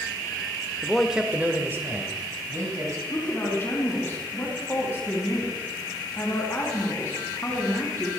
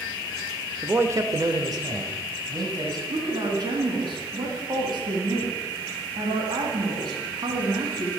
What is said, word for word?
The boy kept the note in his hand. Then he says, look at our animals. What faults they knew. And our animals, how unhappy